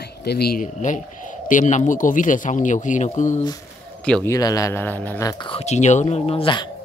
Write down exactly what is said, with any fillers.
Tại vì đấy tiêm năm mũi Covid là xong nhiều khi nó cứ kiểu như là là là là, là, là trí nhớ nó nó giảm.